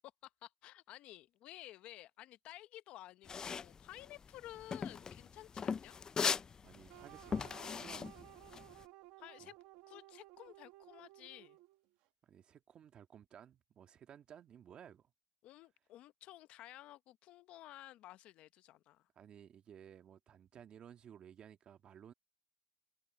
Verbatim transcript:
아니 왜 왜 아니 딸기도 아니고 파인애플은 괜찮지 않냐? 아니 파 새콤 새콤 달콤하지. 아니 새콤 달콤 짠? 뭐 세단 짠? 이 뭐야 이거? 음, 엄청 다양하고 풍부한 맛을 내주잖아. 아니 이게 뭐 단짠 이런 식으로 얘기하니까 말로